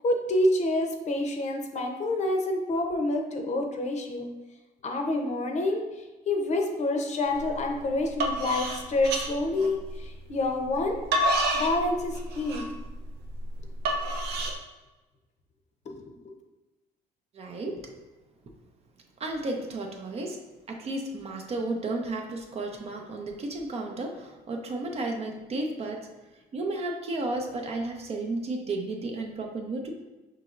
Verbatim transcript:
who teaches patience, mindfulness, and proper milk to oat ratio. Every morning, he whispers gentle encouragement like stir slowly, young one, balance is key. Right? I'll take the tortoise. At least Master Wood don't have to scorch mark on the kitchen counter or traumatize my taste buds. You may have chaos, but I'll have serenity, dignity, and proper nutrition.